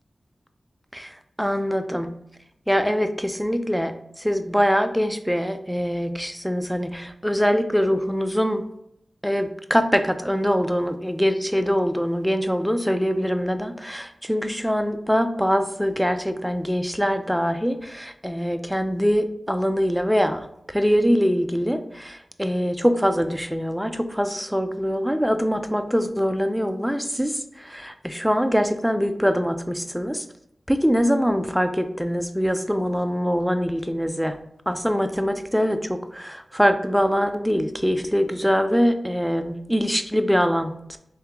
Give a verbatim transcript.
Anladım. Ya, evet, kesinlikle siz bayağı genç bir, eee, kişisiniz. Hani, özellikle ruhunuzun, eee, kat be kat önde olduğunu, eee, geri şeyde olduğunu, genç olduğunu söyleyebilirim. Neden? Çünkü şu anda bazı gerçekten gençler dahi, eee, kendi alanıyla veya kariyeriyle ilgili, eee, çok fazla düşünüyorlar, çok fazla sorguluyorlar ve adım atmakta zorlanıyorlar. Siz, e, şu an gerçekten büyük bir adım atmışsınız. Peki ne zaman fark ettiniz bu yazılım alanına olan ilginizi? Aslında matematikte evet çok farklı bir alan değil. Keyifli, güzel ve e, ilişkili bir alan.